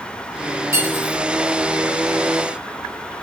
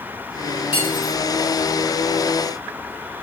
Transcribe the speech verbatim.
(no speech)